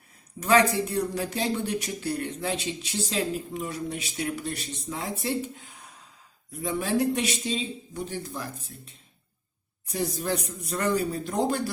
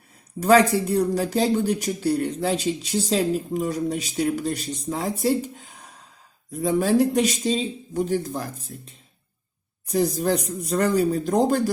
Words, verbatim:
двадцять ділимо на п'ять буде чотири. Значить, чисельник множимо на чотири буде шістнадцять. Знаменник на чотири буде двадцять. Це звели ми дроби до